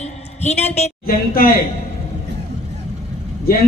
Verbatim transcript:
હિનાલબેન જનતાએ